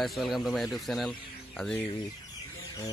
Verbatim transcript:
Welcome to my YouTube channel. আজি